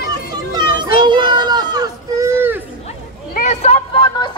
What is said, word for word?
Où est la justice? Les enfants